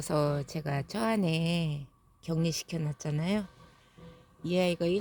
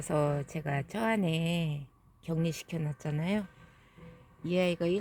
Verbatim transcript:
그래서 제가 저 안에 격리시켜 놨잖아요. 이 아이가